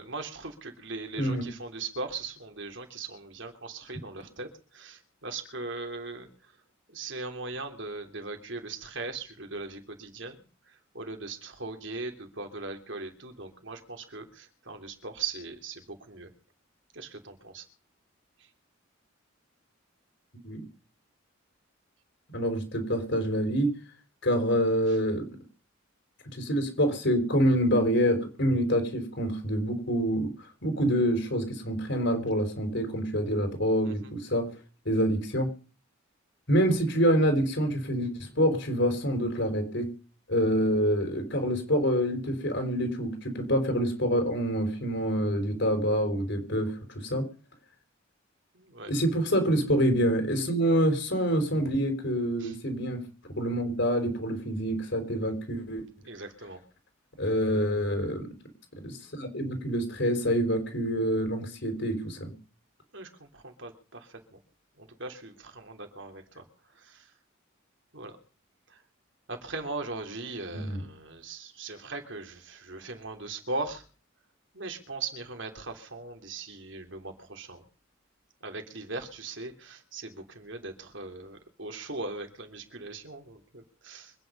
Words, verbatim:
Moi, je trouve que les, les gens qui Mhm. font du sport, ce sont des gens qui sont bien construits dans leur tête parce que c'est un moyen de- d'évacuer le stress du- de la vie quotidienne au lieu de se droguer, de boire de l'alcool et tout. Donc, moi, je pense que faire du sport, c'est, c'est beaucoup mieux. Qu'est-ce que t'en penses? Oui. Alors, je te partage l'avis, car euh, tu sais, le sport, c'est comme une barrière immunitative contre de beaucoup, beaucoup de choses qui sont très mal pour la santé, comme tu as dit, la drogue et Mhm. tout ça, les addictions. Même si tu as une addiction, tu fais du sport, tu vas sans doute l'arrêter. Euh, car le sport, euh, il te fait annuler tout. Tu peux pas faire le sport en fumant euh, du tabac ou des puffs, tout ça. Et Ouais. c'est pour ça que le sport est bien. Et sans, euh, sans, sans oublier que c'est bien pour le mental et pour le physique, ça t'évacue. Exactement. euh, Ça évacue le stress, ça évacue euh, l'anxiété et tout ça. Ouais, je comprends pas parfaitement. En tout cas, je suis vraiment d'accord avec toi. Voilà. Après, moi, aujourd'hui, euh, Mhm. c'est vrai que je, je fais moins de sport, mais je pense m'y remettre à fond d'ici le mois prochain. Avec l'hiver, tu sais, c'est beaucoup mieux d'être euh, au chaud avec la musculation. Donc, euh,